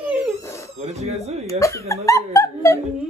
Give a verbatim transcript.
What did you guys do? You guys took another...